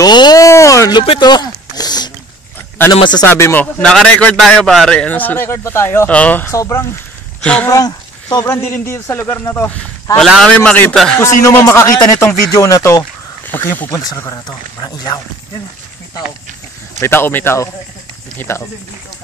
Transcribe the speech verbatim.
Oh, lupit oh. Ano masasabi mo? Naka-record tayo pare. Ano Naka-record ba tayo? Oo. Sobrang, sobrang, sobrang dilim dito sa lugar na to. Wala kami makita. Kung sino man makakita nitong video na to, huwag kayong pupunta sa lugar na to. Marang ilaw. May tao. May tao, may tao. May tao.